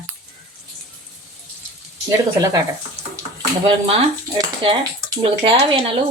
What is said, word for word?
எடுக்க சொல்ல காட்டுறேன். இந்த பாருங்கம்மா எடுத்தேன். உங்களுக்கு தேவையான அளவு